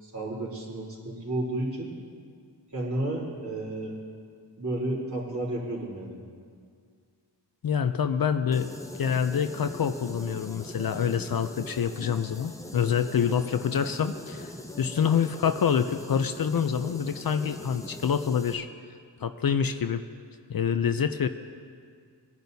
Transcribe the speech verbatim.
sağlık açısından sıkıntılı olduğu için kendime eee, böyle tatlılar yapıyordum yani. Yani tabii ben de genelde kakao kullanıyorum mesela öyle sağlıklı bir şey yapacağım zaman. Özellikle yulaf yapacaksam üstüne hafif kakao döküp karıştırdığım zaman direkt sanki hani çikolatalı bir tatlıymış gibi e, lezzet veriyor.